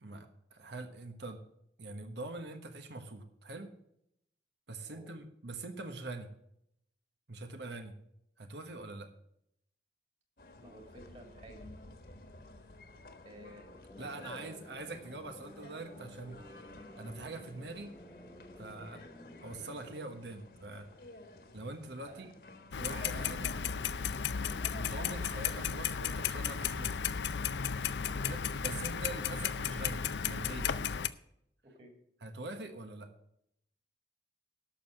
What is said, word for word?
ما هل انت يعني ضامن ان انت تعيش مبسوط؟ حلو. بس انت بس انت مش غني، مش هتبقى غني. هتوافق ولا لا؟ ما هو الفكرة في حاجة. آه، لا، انا عايز عايزك تجاوب على السؤال ده دايركت، عشان انا في حاجه في دماغي فاوصلك ليها قدام. فلو انت دلوقتي لو انت غني وضامن حياتك برضه ان انت مش هيبقى معاك فلوس، بس انت للاسف مش غني ماديا، اوكي. هتوافق ولا لا؟